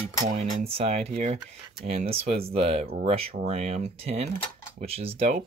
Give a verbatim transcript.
coin inside here. And this was the Rush Ram tin, which is dope.